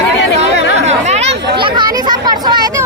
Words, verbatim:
Madam Lakhani साहब परसों आए थे।